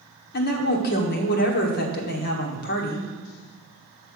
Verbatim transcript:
And that won't kill me, whatever effect it may have on the party.